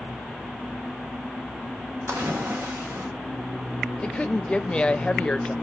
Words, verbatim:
They couldn't give me a heavier job.